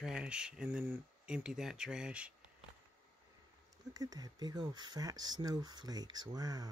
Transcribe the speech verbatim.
trash and then empty that trash. Look at that big old fat snowflakes. Wow.